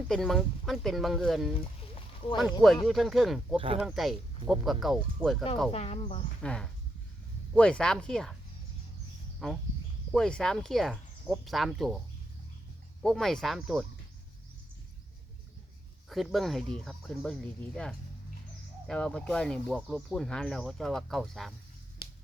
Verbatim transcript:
เป็นบางมันเป็นบางเอิญมันกล้วยอยู่ทั้งทึ่งกบอยู่ทั้งใจกบกับเก่ากล้วยกับเก่าสามบ่อ่ากล้วยสามเขี้ยเอากล้วยสามเขี้ยกบสามตัวกบไม้สามต้นขึ้นเบิ้งให้ดีครับขึ้นเบิ้งดีๆได้แต่ว่าพ่อจ้อยนี่บวกลบคูณหารแล้วพ่อจ้อยว่าเก้าสาม